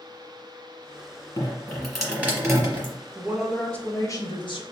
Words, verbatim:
One other explanation to this